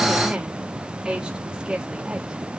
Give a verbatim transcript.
ten, aged scarcely eight.